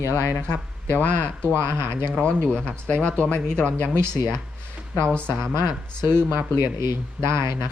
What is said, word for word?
มีอะไรนะครับแต่ว่าตัวอาหารยังร้อนอยู่นะครับแสดงว่าตัวแมกนีตรอนยังไม่เสียเราสามารถซื้อมาเปลี่ยนเองได้นะ